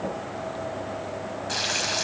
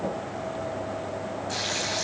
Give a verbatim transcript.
(no speech)